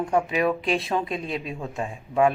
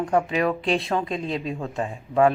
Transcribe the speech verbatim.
का प्रयोग केशों के लिए भी होता है। बाल